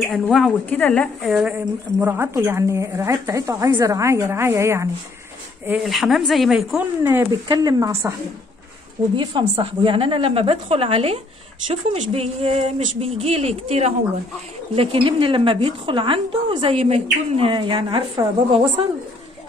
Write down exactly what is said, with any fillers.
انواع وكده، لا مراعاته يعني الرعايه بتاعته عايزه رعايه رعايه يعني. الحمام زي ما يكون بيتكلم مع صاحبه وبيفهم صاحبه، يعني انا لما بدخل عليه شوفوا مش بي مش بيجي لي كتير اهو، لكن ابني لما بيدخل عنده زي ما يكون يعني عارفه بابا وصل